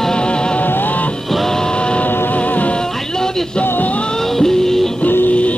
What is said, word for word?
I love you so.